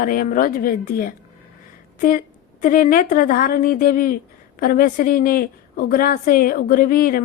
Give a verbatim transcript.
और यमराज भेज दिया। त्रिनेत्र धारिणी देवी परमेश्वरी ने उग्रा से उग्रवीर